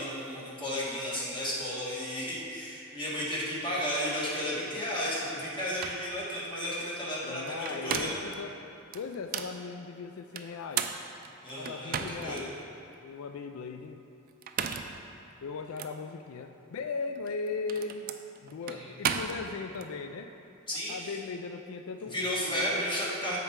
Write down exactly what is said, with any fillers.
um coleguinha assim da escola e minha mãe teve que pagar, e eu acho que era vinte reais, vinte reais a menina é tanto, mas acho que naquela época era muita coisa. Pois é, essa menina devia ser cem reais. Uhum. Uma Beyblade. Eu gostava da musiquinha. Beyblade! Do... E tinha um desenho também, né? Sim. A Beyblade ela tinha tanto... Virou febre, já ficava